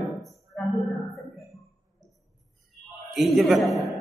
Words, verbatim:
এই যে